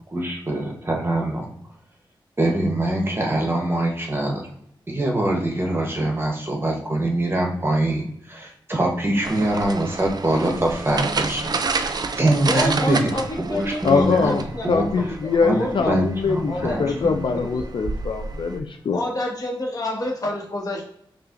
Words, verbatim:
گوش بده ترنم. ببین من که الان مایک ندارم، یه بار دیگه راجع به من صحبت کنی میرم پایین تا پیش میارم واسه بالا تا فردش اینقدر بگید خوش آقا تا پیش میاری تموم نمیشه. پترام برامون فرستام مادر جنده قهوه تاریخ گذشت